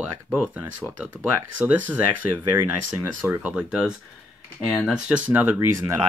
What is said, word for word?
black both, and I swapped out the black. So this is actually a very nice thing that Soul Republic does, and that's just another reason that